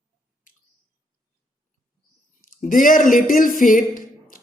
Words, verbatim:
Their little feet